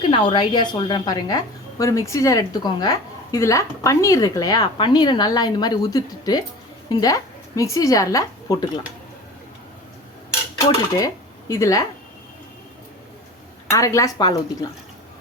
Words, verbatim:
நான் ஒரு ஐடியா சொல்கிறேன் பாருங்கள். ஒரு மிக்ஸி ஜார் எடுத்துக்கோங்க. இதில் பன்னீர் இருக்கு இல்லையா, பன்னீரை நல்லா இந்த மாதிரி உதிர்த்துட்டு இந்த மிக்ஸி ஜாரில் போட்டுக்கலாம். போட்டுட்டு இதில் அரை கிளாஸ் பால் ஊற்றிக்கலாம்.